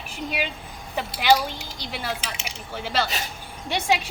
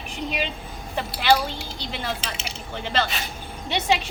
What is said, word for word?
Here is the belly, even though it's not technically the belly. This section